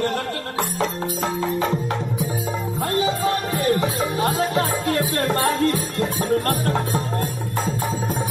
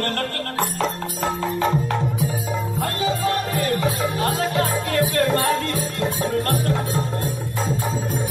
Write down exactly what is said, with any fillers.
Ada kaki yang berlari.